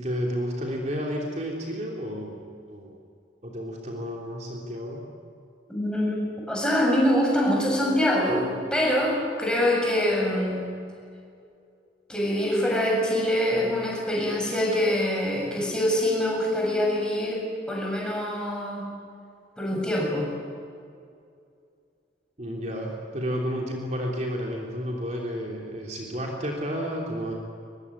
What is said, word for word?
¿Te, te gusta la idea de irte de Chile o, o, o te gusta más Santiago? Mm, o sea, a mí me gusta mucho Santiago, pero creo que, mm, que vivir fuera de Chile es una experiencia que, que sí o sí me gustaría vivir, por lo menos por un tiempo. Mm, ya, pero como un tiempo para qué, para que incluso poder eh, eh, situarte acá, como